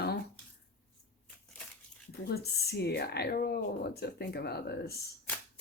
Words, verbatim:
know. Let's see. I don't know what to think about this.